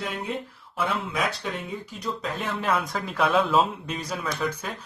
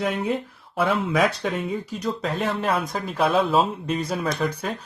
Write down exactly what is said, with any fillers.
जाएंगे और हम मैच करेंगे कि जो पहले हमने आंसर निकाला लॉन्ग डिवीजन मेथड से